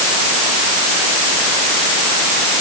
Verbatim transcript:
(no speech)